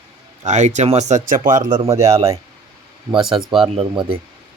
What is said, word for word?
आईच्या मसाजच्या पार्लरमध्ये आलाय, मसाज पार्लरमध्ये.